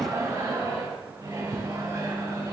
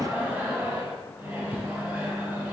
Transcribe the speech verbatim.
(no speech)